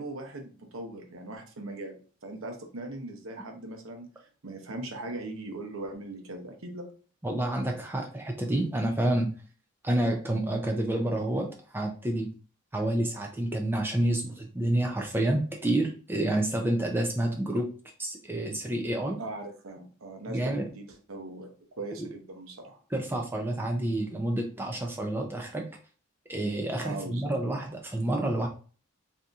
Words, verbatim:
هو واحد مطور يعني واحد في المجال، فانت عايز تقنعني ان ازاي حد مثلا ما يفهمش حاجه يجي يقول له اعمل لي كذا؟ اكيد لا. والله عندك حق في الحتة دي. أنا فعلا أنا كم كديفلوبر أهوت هبتدي حوالي ساعتين كاملين عشان يظبط الدنيا حرفيا كتير. يعني استخدمت أداة اسمها جروب ثري اي اي اه عارفها، اه نازله جامد. جديده وكويسه جدا بصراحه. ترفع فايلات عادي لمدة عشر فايلات آخرك، إيه، آخرك اه في المرة بالظبط. الواحدة في المرة الواحدة